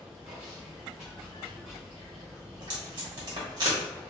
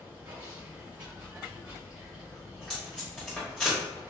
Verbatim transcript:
(no speech)